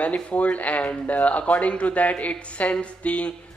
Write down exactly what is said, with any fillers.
manifold, and uh, according to that it sends the